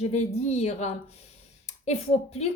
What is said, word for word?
je vais dire, il faut plus